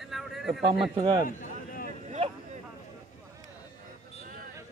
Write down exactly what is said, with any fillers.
Pamat sugan.